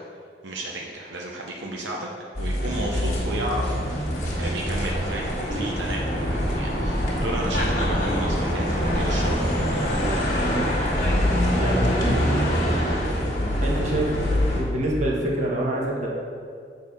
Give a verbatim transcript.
مش هتنجح، لازم حد يكون بيساعدك ويكون مبسوط ويعرف بيكمل، فيكون في تناغم. دول انا شايف ان انا اهم نصيحتين في مجال الشغل. انت شايف بالنسبه للفكره لو انا عايز ابدا